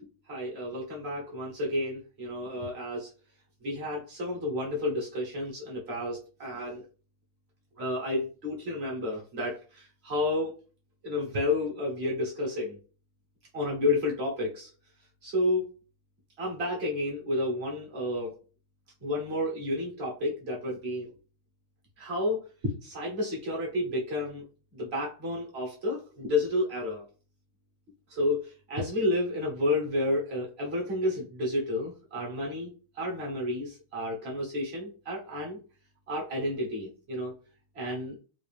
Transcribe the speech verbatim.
Hi, uh, welcome back once again. You know, uh, as we had some of the wonderful discussions in the past, and uh, I totally remember that how you know well uh, we are discussing on a beautiful topics. So I'm back again with a one uh, one more unique topic that would be how cybersecurity become the backbone of the digital era. So, as we live in a world where uh, everything is digital, our money, our memories, our conversation, our and our identity, you know, and